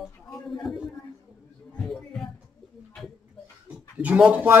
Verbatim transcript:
Did you multiply